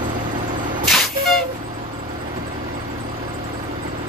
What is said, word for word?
(no speech)